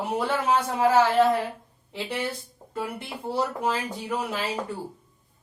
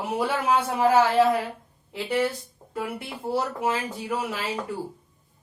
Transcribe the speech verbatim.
Molar mass हमारा आया है, it is twenty four point zero nine to.